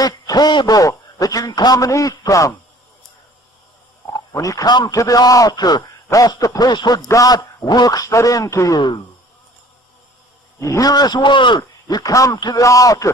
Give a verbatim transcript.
a table that you can come and eat from. When you come to the altar, that's the place where God works that into you. You hear His Word. You come to the altar.